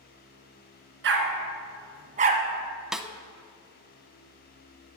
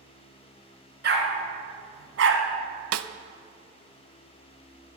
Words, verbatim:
(no speech)